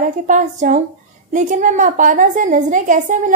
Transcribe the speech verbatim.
के पास जाऊं, लेकिन मैं मापाना से नजरें कैसे मिला